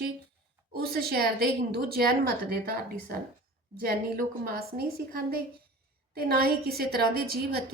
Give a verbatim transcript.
ਉਸ ਸ਼ਹਿਰ ਦੇ ਹਿੰਦੂ ਜੈਨ ਮਤ ਦੇ ਧਾਰਨੀ ਸਨ। ਜੈਨੀ ਲੋਕ ਮਾਸ ਨਹੀਂ ਸੀ ਖਾਂਦੇ ਤੇ ਨਾ ਹੀ ਕਿਸੇ ਤਰ੍ਹਾਂ ਦੀ ਜੀਵ ਹੱਤਿਆ